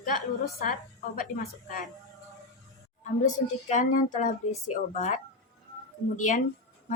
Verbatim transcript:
Tegak lurus saat obat dimasukkan. Ambil suntikan yang telah berisi obat, kemudian